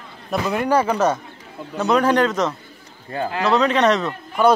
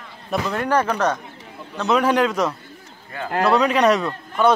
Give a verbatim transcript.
নব্বই মিনিট না এক ঘন্টা নব্বই মিনিট হানি তো নব্বই মিনিট কেন হইব